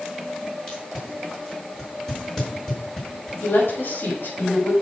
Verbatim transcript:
Let the seat be the